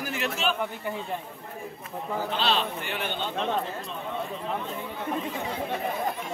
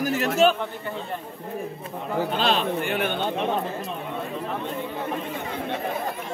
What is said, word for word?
हाँ